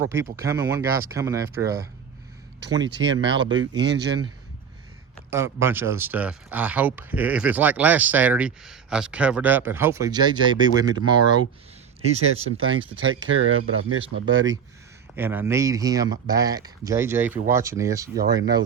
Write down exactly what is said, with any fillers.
People coming. One guy's coming after a twenty ten Malibu engine, a bunch of other stuff. I hope if it's like last Saturday, I was covered up, and hopefully J J will be with me tomorrow. He's had some things to take care of, but I've missed my buddy and I need him back. J J, if you're watching this, you already know